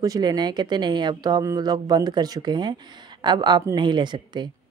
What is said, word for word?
कुछ लेना है। कहते नहीं अब तो हम लोग बंद कर चुके हैं, अब आप नहीं ले सकते।